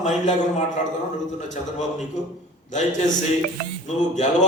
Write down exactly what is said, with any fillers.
mind లేకుండా మాట్లాడుతున్నావు అడుగుతున్నా చంద్రబాబు, నీకు దయచేసి నువ్వు గెలవ